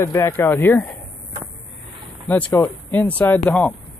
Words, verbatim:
Back out here. Let's go inside the hump.